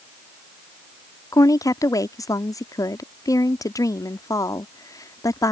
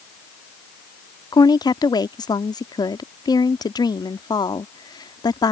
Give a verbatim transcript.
Corny kept awake as long as he could, fearing to dream and fall, but by